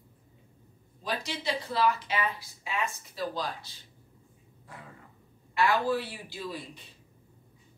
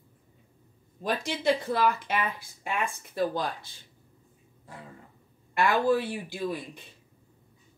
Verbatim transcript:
What did the clock ask, ask the watch? I don't know. How are you doing?